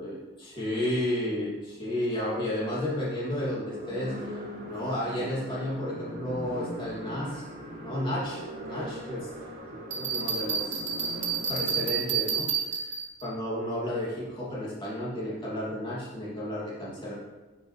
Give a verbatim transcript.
Sí, sí, y a- y además dependiendo de donde estés, ¿no? Allá en España, por ejemplo, está el N A S, ¿no? Nach, Nach, que es uno de los precedentes, ¿no? Cuando uno habla de hip hop en español, tiene que hablar de Nach, tiene que hablar de Canserbero.